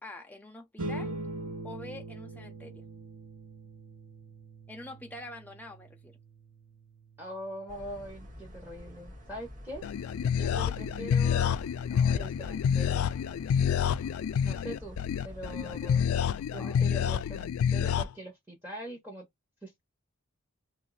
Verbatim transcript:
A, en un hospital, o B, en un cementerio. En un hospital abandonado, me refiero. ¡Ay, qué terrible! ¿Sabes qué? No sé tú, pero porque el hospital, como